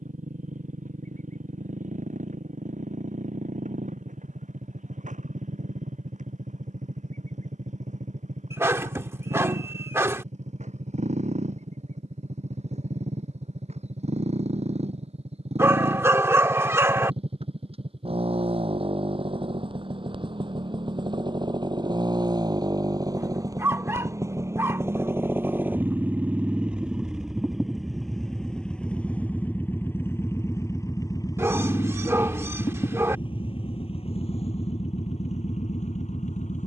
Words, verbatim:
(no speech)